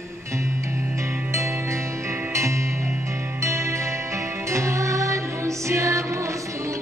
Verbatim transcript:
(no speech)